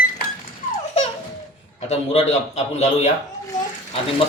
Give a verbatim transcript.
आता मुरड आपण घालूया आणि मग